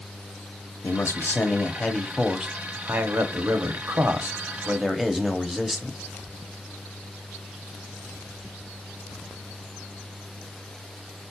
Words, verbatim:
They must be sending a heavy force higher up the river to cross where there is no resistance.